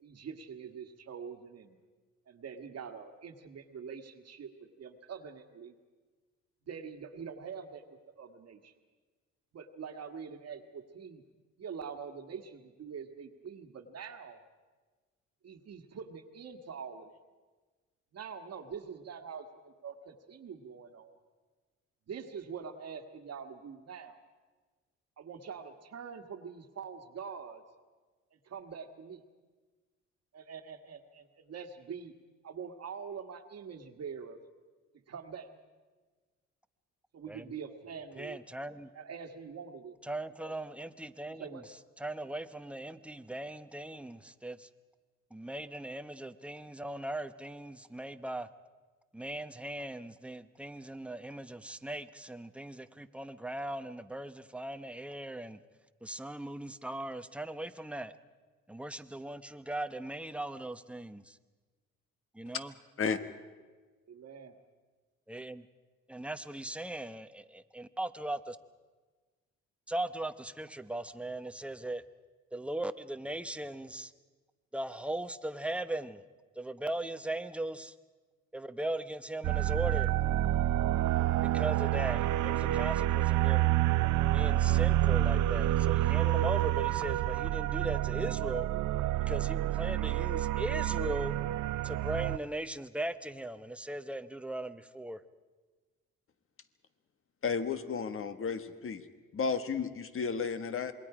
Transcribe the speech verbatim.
Egyptian is his chosen, and and that he got a intimate relationship with them covenantally that he don't, he don't have that with the other nations. But like I read in Acts fourteen, he allowed other nations to do as they please. But now he's, he's putting an end to all of that. Now, no, this is not how it's going to uh, continue going on. This is what I'm asking y'all to do now. I want y'all to turn from these false gods and come back to me. And, and, and, and, and, and let's be, I want all of my image bearers to come back so we can Right. be a family Repent, turn, as he wanted it. turn for them empty Say what? things. Turn away from the empty, vain things that's made in the image of things on earth, things made by man's hands, the things in the image of snakes and things that creep on the ground and the birds that fly in the air and the sun, moon, and stars. Turn away from that and worship the one true God that made all of those things. You know, Man, Amen. and and that's what he's saying. And, and all throughout the it's all throughout the scripture, boss man. It says that the Lord gave the nations, the host of heaven, the rebellious angels that rebelled against him and his order. Because of that, there was a consequence of them being sinful like that. So he handed them over, but he says, but he didn't do that to Israel because he planned to use Israel to bring the nations back to him. And it says that in Deuteronomy four. hey, what's going on? Grace and peace. Boss, you, you still laying it out?